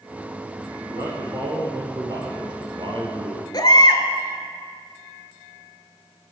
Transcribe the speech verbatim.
Let follow Mister Rogers wisely.